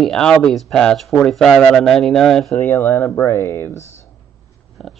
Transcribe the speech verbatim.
The Albies patch, forty-five out of ninety-nine for the Atlanta Braves.